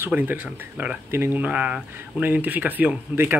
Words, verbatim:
súper interesante, la verdad. Tienen una, una identificación de cada